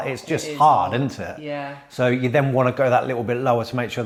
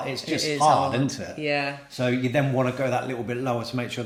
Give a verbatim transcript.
It's just it hard, hard, isn't it? Yeah. So you then want to go that little bit lower to make sure